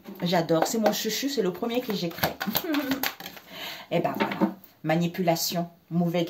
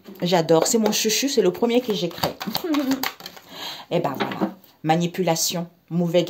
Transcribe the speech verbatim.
J'adore. C'est mon chouchou. C'est le premier que j'ai créé. Et ben voilà. Manipulation. Mauvais